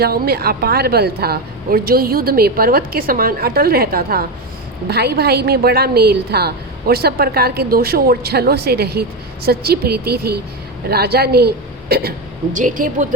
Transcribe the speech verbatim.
गांव में अपार बल था और जो युद्ध में पर्वत के समान अटल रहता था। भाई भाई में बड़ा मेल था और सब प्रकार के दोषों और छलों से रहित सच्ची प्रीति थी। राजा ने जेठे पुत्र